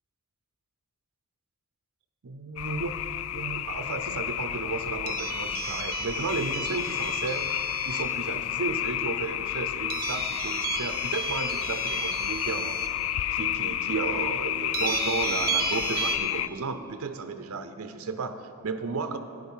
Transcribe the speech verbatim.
Enfin, ça, ça dépend tellement, c'est la contexte quand tu travailles. Maintenant, les médecins qui s'en servent, ils sont plus avisés, c'est eux qui ont fait les recherches, c'est eux qui savent ce qui est nécessaire. Peut-être moi, j'ai déjà fait mon boulot qui est en, qui, qui, qui est en, dans, dans la, la grosse de ma composante. Peut-être ça m'est déjà arrivé, je ne sais pas. Mais pour moi, quand